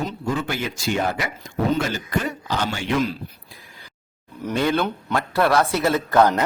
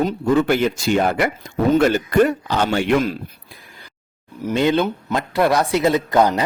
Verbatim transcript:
குரு பெயர்ச்சியாக உங்களுக்கு அமையும். மேலும் மற்ற ராசிகளுக்கான